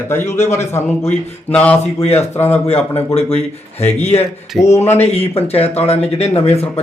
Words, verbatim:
ਤਾਂ ਜੀ ਉਹਦੇ ਬਾਰੇ ਸਾਨੂੰ ਕੋਈ ਨਾ ਅਸੀਂ ਕੋਈ ਇਸ ਤਰ੍ਹਾਂ ਦਾ ਕੋਈ ਆਪਣੇ ਕੋਲੇ ਕੋਈ ਹੈਗੀ ਹੈ। ਉਹ ਉਹਨਾਂ ਨੇ ਈ ਪੰਚਾਇਤ ਵਾਲਿਆਂ ਨੇ ਜਿਹੜੇ ਨਵੇਂ ਸਰਪੰਚ